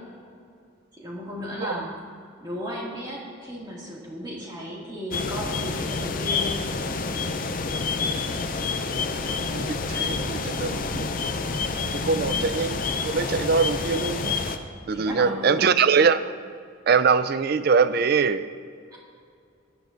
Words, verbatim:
Chị nói một câu nữa là đố anh biết khi mà xưởng thú bị cháy thì con gì bị cô nào chạy đi, cô đấy chạy ra đầu tiên luôn. Từ từ nha, em chưa trả lời nha. Em đang suy nghĩ, chờ em tí.